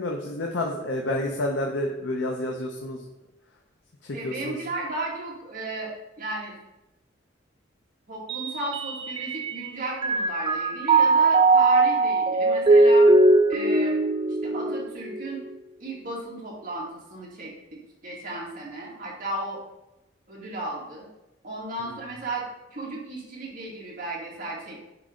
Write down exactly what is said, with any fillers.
Bilmiyorum, siz ne tarz e, belgesellerde böyle yazı yazıyorsunuz, E, çekiyorsunuz? benimkiler daha çok e, yani toplumsal, sosyolojik, güncel konularla ilgili ya da tarihle ilgili. Mesela e, işte Atatürk'ün ilk basın toplantısını çektik geçen sene. Hatta o ödül aldı. Ondan sonra mesela çocuk işçilikle ilgili bir belgesel çektik.